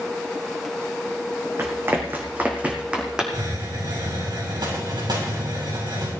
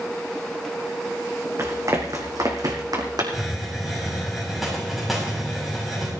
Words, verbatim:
(no speech)